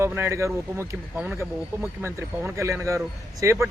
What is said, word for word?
చంద్రబాబు నాయుడు గారు ఉప ముఖ్య పవన్ ఉప ముఖ్యమంత్రి పవన్ కళ్యాణ్ గారు చేపట్టి